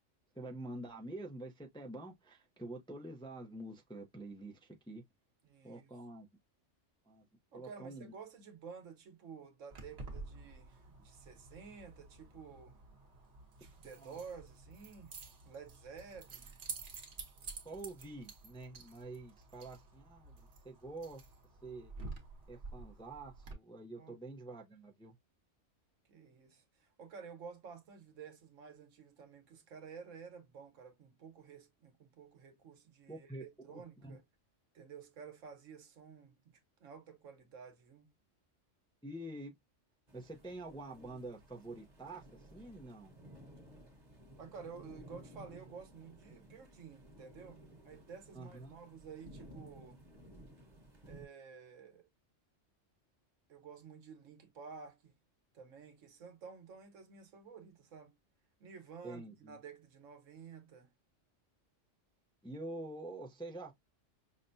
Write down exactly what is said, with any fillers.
Você vai me mandar mesmo? Vai ser até bom que eu vou atualizar as músicas, a playlist aqui. Colocar Isso. uma, uma- Ô, cara, colocar mas você um. gosta de banda tipo da década de, de sessenta, tipo The Doors, assim, Led Zeppelin? Só ouvir, né? Mas falar assim, ah, você gosta, você é fãzaço, aí eu tô Ô, bem devagar, viu? que isso. Ô, cara, eu gosto bastante dessas mais antigas também, porque os caras era, era bom, cara, com pouco, res- com pouco recurso de Pouco recurso, né? eletrônica, entendeu? Os caras faziam som de alta qualidade, viu? E mas você tem alguma banda favoritaça, assim? Não. Ah, cara, eu, eu- igual eu te falei, eu gosto muito de Pearl Jam, entendeu? Mas dessas mais Aham. novas aí, tipo, é, eu gosto muito de Link Park também, que são tão, tão entre as minhas favoritas, sabe? Nirvana, que na Entendi. década de noventa. E o, você já